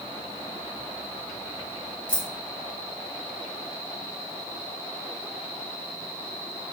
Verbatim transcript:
(no speech)